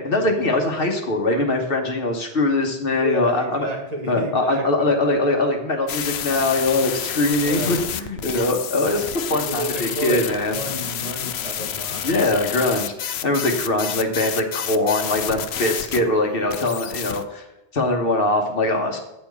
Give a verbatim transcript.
And that was like me. I was in high school, right? Me and my friends, you know, screw this, man. You know, I'm, I'm, exactly, uh, exactly. I, I, I, like, I, like, I, like, I like metal music now. You know, like screaming. You know, it was just a fun time to be a kid, man. Yeah, grunge. I remember the grunge, like bands like Korn, like Limp Bizkit, were like, you know, telling, you know, telling everyone off. I'm like, oh,